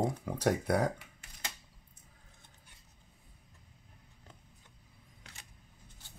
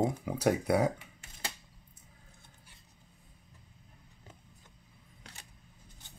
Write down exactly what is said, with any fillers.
We'll take that.